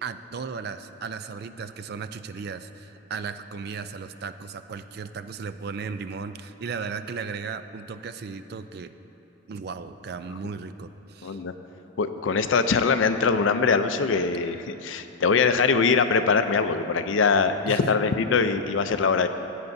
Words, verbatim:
A todo, a las, a las sabritas que son las chucherías, a las comidas, a los tacos, a cualquier taco se le pone en limón y la verdad que le agrega un toque acidito que, wow, queda muy rico. Onda. Pues, con esta charla me ha entrado un hambre, Alonso, que te voy a dejar y voy a ir a prepararme algo, que por aquí ya, ya es tardecito y, y va a ser la hora de